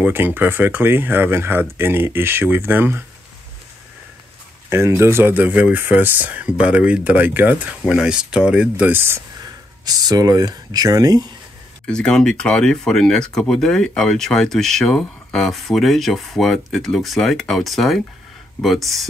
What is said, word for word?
working perfectly. I haven't had any issue with them. And those are the very first battery that I got when I started this solar journey. It's gonna be cloudy for the next couple of days. I will try to show uh, footage of what it looks like outside, but